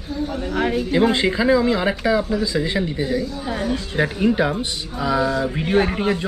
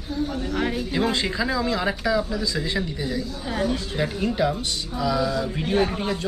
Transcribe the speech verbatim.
এবং সেখানেও আমি আরেকটা আপনাদের সাজেশন দিতে চাই that in terms video editing এর